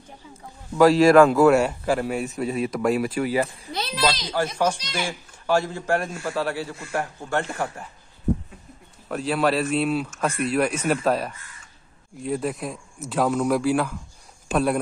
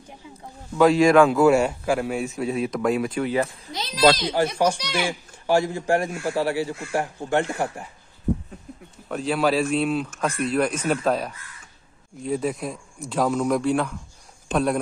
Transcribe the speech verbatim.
भाई ये रंग हो रहा है घर में, इसकी वजह से ये तबाही मची हुई है। बाकी आज फर्स्ट डे, आज मुझे पहले दिन पता लगा जो कुत्ता है वो बेल्ट खाता है, और ये हमारे अजीम हसी जो है इसने बताया। ये देखें जामनू में भी ना फल लगने